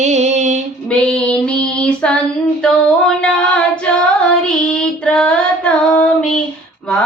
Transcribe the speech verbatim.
બેની સંતોના ચરિત્ર તમે